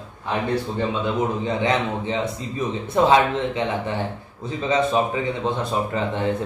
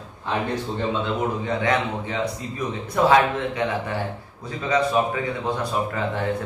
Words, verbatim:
Hard disk हो गया, motherboard हो गया, रैम हो गया, सीपीयू हो गया, सब हार्डवेयर कहलाता है। उसी प्रकार सॉफ्टवेयर के अंदर बहुत सारा सॉफ्टवेयर आता है, जैसे